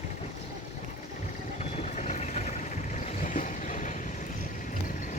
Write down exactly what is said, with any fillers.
(no speech)